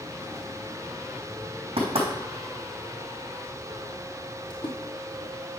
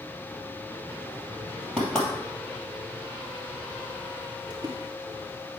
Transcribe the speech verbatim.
(no speech)